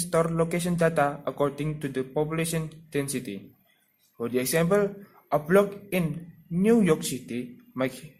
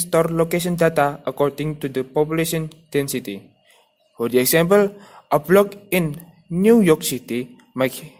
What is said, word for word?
store location data according to the population density. For the example, a block in New York City might